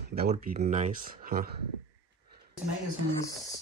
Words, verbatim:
That would be nice, huh? Mega's one is